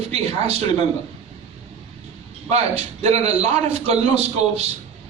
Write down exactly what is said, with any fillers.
has to remember. But there are a lot of colonoscopes